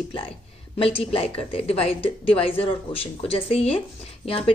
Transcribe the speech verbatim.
Multiply multiply करते हैं divide divisor और क्वोशंट को। जैसे ये यहाँ पे